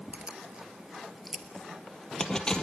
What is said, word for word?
(no speech)